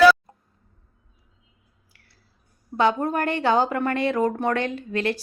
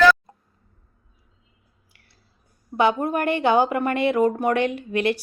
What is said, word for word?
बाभुळवाडे गावाप्रमाणे road model village